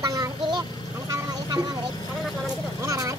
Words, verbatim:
Tangan kiri, tangan sama sama sama sama sama itu. Ini ada